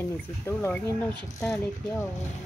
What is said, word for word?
Này chỉ tố lối như nó chỉ ta lấy theo